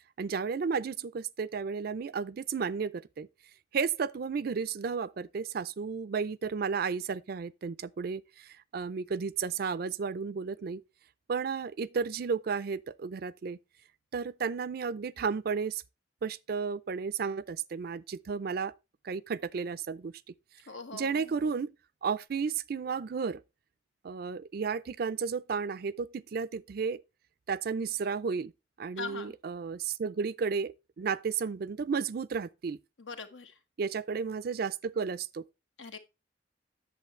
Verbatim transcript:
आणि ज्यावेळेला माझी चूक असते त्यावेळेला मी अगदीच मान्य करते. हेच तत्त्व मी घरीसुद्धा वापरते. सासूबाई तर मला आईसारख्या आहेत. त्यांच्यापुढे अ, मी कधीच असा आवाज वाढवून बोलत नाही. पण अ, इतर जी लोकं आहेत घरातले, तर त्यांना मी अगदी ठामपणे, स्पष्टपणे सांगत असते मा जिथं मला काही खटकलेल्या असतात गोष्टी. हो, हो. जेणेकरून ऑफिस किंवा घर अ, या ठिकाणचा जो ताण आहे तो तिथल्या तिथे त्याचा निचरा होईल हां, आणि हां. अ, सगळीकडे नातेसंबंध मजबूत राहतील, बरोबर. याच्याकडे माझा जास्त कल असतो. अरे